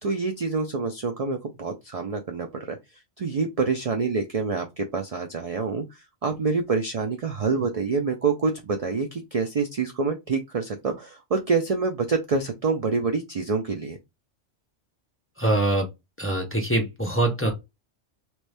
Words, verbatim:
तो ये चीज़ों समस्याओं का मेरे को बहुत सामना करना पड़ रहा है। तो ये परेशानी लेके मैं आपके पास आज आया हूँ। आप मेरी परेशानी का हल बताइए, मेरे को कुछ बताइए कि कैसे इस चीज़ को मैं ठीक कर सकता हूँ और कैसे मैं बचत कर सकता हूँ बड़ी-बड़ी चीज़ों के लिए? अ अ, देखिए बहुत